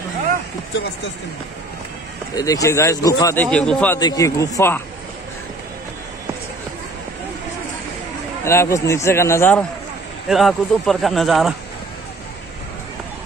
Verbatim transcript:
ये देखिए गाइस, गुफा देखिए, गुफा देखिए, गुफा। कुछ नीचे का नजारा, कुछ ऊपर का नजारा।